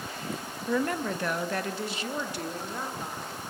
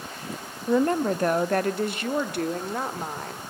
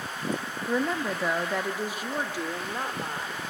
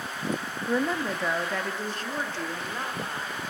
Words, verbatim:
Remember, though, that it is your doing, not mine.